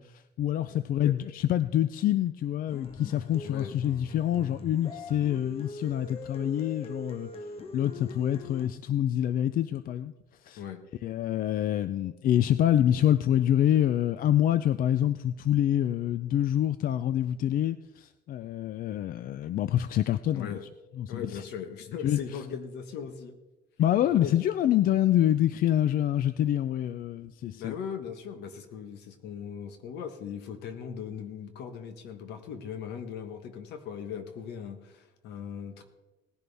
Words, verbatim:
Ou alors ça pourrait être, je sais pas, deux teams, tu vois, euh, qui s'affrontent sur ouais. un sujet différent. Genre une qui sait euh, ici on a arrêté de travailler, genre euh, l'autre ça pourrait être euh, si tout le monde disait la vérité, tu vois, par exemple. Ouais. Et, euh, et je sais pas, l'émission elle pourrait durer euh, un mois, tu vois, par exemple, où tous les euh, deux jours t'as un rendez-vous télé. Euh, bon après faut que ça cartonne. Ouais, hein, donc, ouais bien sûr. C'est une organisation aussi. Bah ouais, mais c'est dur, hein, mine de rien, de, d'écrire un jeu, un jeu télé, en vrai. Euh, c'est, c'est... Bah ouais, bien sûr. Bah, c'est ce, que, c'est ce, qu'on, ce qu'on voit. C'est, il faut tellement de, de corps de métier un peu partout. Et puis même rien que de l'inventer comme ça, il faut arriver à trouver un, un